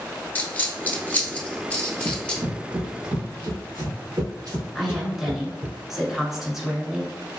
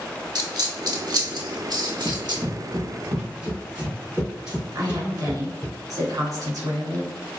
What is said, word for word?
"I haven't any," said Constance wearily.